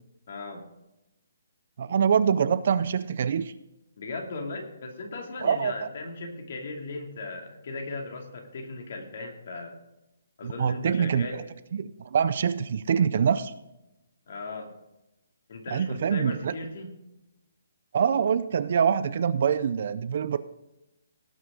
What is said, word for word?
اه. انا برضو جربت اعمل شيفت كارير. بجد والله، بس انت اصلا يعني اه. تعمل شيفت كارير ليه؟ انت كده كده دراستك تكنيكال، فاهم؟ ما فاظن هو انت التكنيكال شغال. بتاعته كتير، انا بعمل شيفت في التكنيكال نفسه. اه. انت مش انت كنت فاهم سايبر المجالات. سيكيورتي؟ اه، قلت اديها واحده كده، موبايل ديفلوبر.